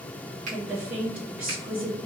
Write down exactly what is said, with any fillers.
like the faint, exquisite